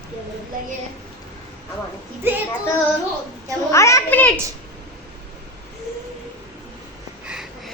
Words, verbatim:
আর এক মিনিট